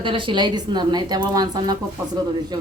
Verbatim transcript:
त्याला शिलाई दिसणार नाही, त्यामुळे माणसांना खूप फसवत होते.